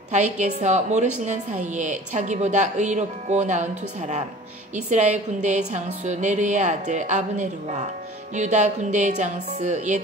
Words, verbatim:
다윗께서 모르시는 사이에 자기보다 의롭고 나은 두 사람, 이스라엘 군대의 장수 네르의 아들 아브네르와 유다 군대의 장수